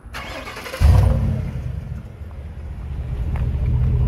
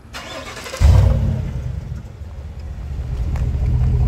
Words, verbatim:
(no speech)